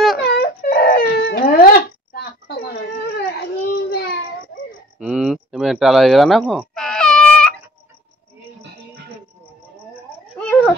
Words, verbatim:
हम्म तुम्हें टाला ना को